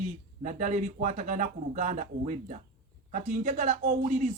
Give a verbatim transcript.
naddala ebikwatagana ku Luganda olw'edda. Kati njagala owulirize